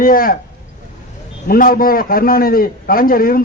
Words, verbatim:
முன்னாள் முதல்வர் கருணாநிதி கலைஞர் இருந்து